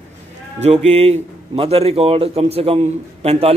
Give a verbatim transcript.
जो कि mother record कम से कम पैंतालीस